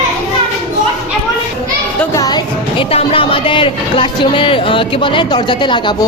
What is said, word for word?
তো গাইস, এটা আমরা আমাদের ক্লাসরুমের কি বলে দরজাতে লাগাবো।